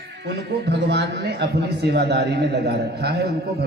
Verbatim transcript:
उनको भगवान ने अपनी सेवादारी में लगा रखा है, उनको